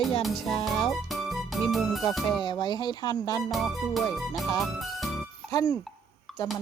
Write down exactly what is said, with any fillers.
ยามเช้ามีมุมกาแฟไว้ให้ท่านด้านนอกด้วยนะคะท่านจะมา